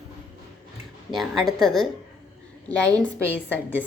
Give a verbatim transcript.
ഞാൻ അടുത്തത് line space adjust